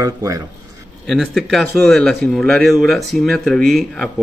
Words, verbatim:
al cuero. En este caso de la sinularia dura sí me atreví a